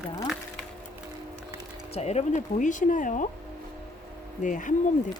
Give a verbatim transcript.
자, 여러분들 보이시나요? 네, 한 몸 됐고